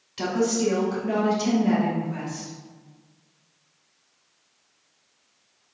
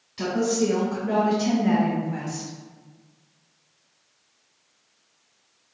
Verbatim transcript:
Douglas Steel could not attend that inquest.